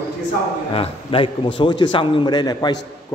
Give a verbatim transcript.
chưa xong. À, đây có một số chưa xong nhưng mà đây là quay